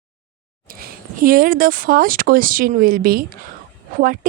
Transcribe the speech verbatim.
Here the first question will be, what